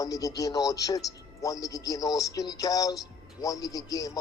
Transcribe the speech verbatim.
One nigga getting all chicks, one nigga getting all skinny cows, one nigga getting